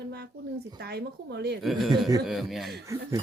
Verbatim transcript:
เพิ่นว่าผู้นึงสิตายมาคุมเอาเลขเออเออแม่น